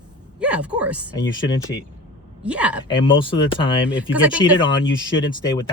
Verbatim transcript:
Yeah, of course. And you shouldn't cheat. Yeah. And most of the time, if you get I cheated the- on, you shouldn't stay with that